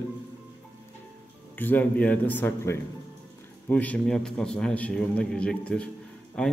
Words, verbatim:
güzel bir yerde saklayın. Bu işlemi yaptıktan sonra her şey yoluna girecektir.